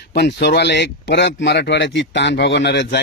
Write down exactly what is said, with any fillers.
पण सर्वाला एक परत मराठवाड्याची ताण भागवणारे